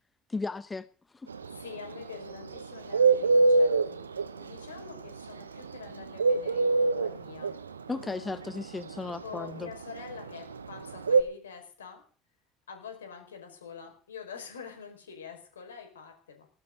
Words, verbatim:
Ti piace? Sì, a me piace tantissimo andare a vedere i concerti. Diciamo che sono più per andarli a vedere in compagnia. Okay, certo, sì, sì, sono Tipo mia d'accordo. sorella che è pazza fuori di testa, a volte va anche da sola. Io da sola non ci riesco, lei parte, va.